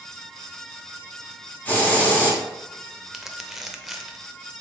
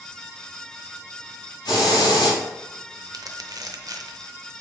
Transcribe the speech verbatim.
(no speech)